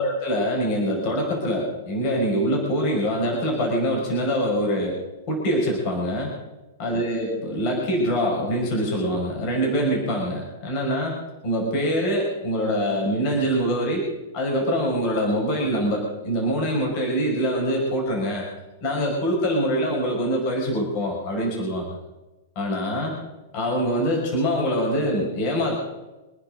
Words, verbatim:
இடத்துல நீங்க இந்த தொடக்கத்துல எங்க நீங்க உள்ள போறீங்களோ, அந்த இடத்துல பார்த்தீங்கன்னா, ஒரு சின்னதா ஒரு புட்டி வச்சிருப்பாங்க. அது லக்கி ட்ரா அப்படின்னு சொல்லி சொல்லுவாங்க. ரெண்டு பேர் நிப்பாங்க. என்னன்னா, உங்க பேரு, உங்களோட மின்னஞ்சல் முகவரி, அதுக்கப்புறம் உங்களோட மொபைல் நம்பர். இந்த மூணையும் மட்டும் எழுதி இதுல வந்து போட்டுருங்க. நாங்க குலுக்கல் முறையில உங்களுக்கு வந்து பரிசு குடுப்போம் அப்படின்னு சொல்லுவாங்க. ஆனா, அவங்க வந்து சும்மா உங்கள வந்து ஏமா